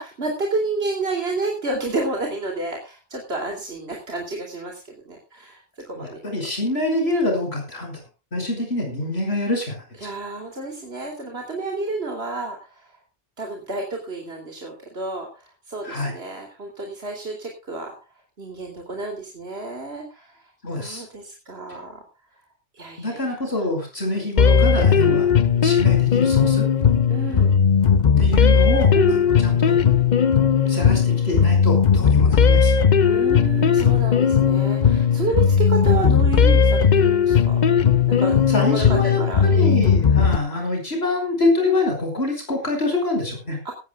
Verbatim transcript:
全く人間がいらないってわけでもないので、ちょっと安心な感じがしますけどね。そこまやっぱりで言うと。信頼できるかどうかって判断、最終的には人間がやるしかないでいやすよね。ー、本当ですね。そのまとめ上げるのは、多分大得意なんでしょうけど、そうではい。すね。本当に最終チェックは人間で行うんですね。そうです。そうですか。いやいやだからこそ、普通の日頃から、要は信頼できるソースっうん。ていうのを、あの、ちゃんと探してきていないとどうにもならないですよ。うーん、そうなんですね。その見つけ方はどういう風にされてるんですか？なんかこれ最初までからはやっぱり、まあ、あの、一番手っ取り早いのは国立国会図書館でしょうね。あ、